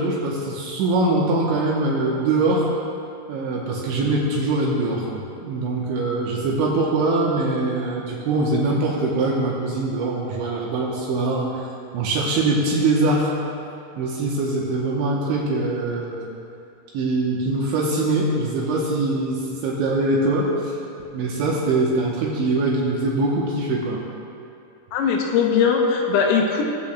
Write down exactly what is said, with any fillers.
Je passe souvent mon temps quand même euh, dehors euh, parce que j'aimais toujours être dehors, quoi. Donc euh, je sais pas pourquoi, mais euh, du coup on faisait n'importe quoi avec ma cousine dehors, on jouait à la balle le soir, on cherchait des petits lézards aussi, ça c'était vraiment un truc euh, qui, qui nous fascinait. Je sais pas si, si ça t'est arrivé toi, mais ça c'était c'était un truc qui, ouais, qui nous faisait beaucoup kiffer quoi. Ah, mais trop bien. Bah écoute,